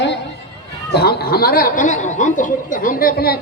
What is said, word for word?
हम हमारा अपने हम तो सोचते हमने अपना